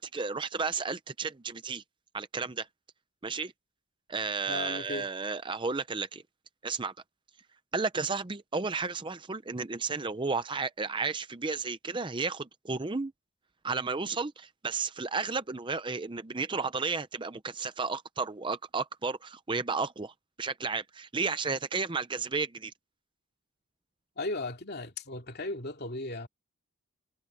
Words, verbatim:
تك- رحت بقى سالت تشات جي بي تي على الكلام ده. ماشي. اه قال لك ايه؟ أه هقول لك قال لك ايه. اسمع بقى. قال لك يا صاحبي، اول حاجه صباح الفل، ان الانسان لو هو عا- عايش في بيئه زي كده هياخد قرون على ما يوصل. بس في الاغلب انه هي... ان بنيته العضليه هتبقى مكثفه اكتر واكبر، ويبقى اقوى بشكل عام. ليه؟ عشان يتكيف مع الجاذبيه الجديده. ايوه اكيد، هي- هو التكيف ده طبيعي يعني.